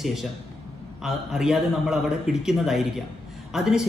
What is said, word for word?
ശേഷം അറിയാതെ നമ്മൾ അവിടെ പിടിക്കുന്നതായിരിക്കാം. അതിനുശേഷം